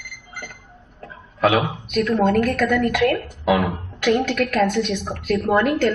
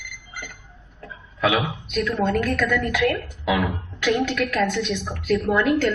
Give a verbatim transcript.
Hello, రేపు మార్నింగే కదా నీ ట్రైన్? అవును. ట్రైన్ టికెట్ క్యాన్సిల్ చేసుకో. రేపు మార్నింగ్